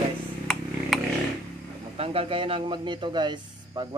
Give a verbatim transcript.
Guys, magtanggal kayo ng magneto guys. Pag